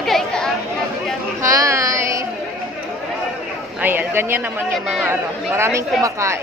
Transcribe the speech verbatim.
Hi! Ayan, ganyan naman yung mga ano. Maraming kumakain.